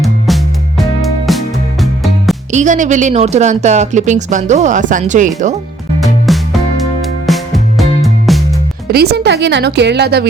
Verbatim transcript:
ಈಗ ನೀವು ಇಲ್ಲಿ ನೋಡ್ತಿರೋಂಥ ಕ್ಲಿಪ್ಪಿಂಗ್ಸ್ ಬಂದು ಸಂಜೆ ಇದು. ರೀಸೆಂಟ್ ಆಗಿ ನಾನು ಕೇರಳದ